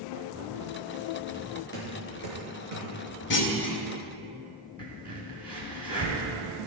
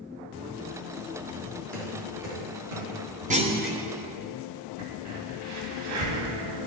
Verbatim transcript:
(no speech)